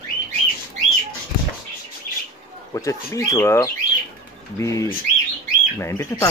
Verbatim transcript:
وتثبيتها بما ينبغي